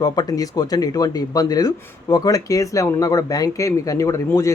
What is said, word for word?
ప్రాపర్టీని తీసుకోవచ్చండి, ఎటువంటి ఇబ్బంది లేదు. ఒకవేళ కేసులు ఏమైనా ఉన్నా కూడా బ్యాంకే మీకు అన్నీ కూడా రిమూవ్ చేసి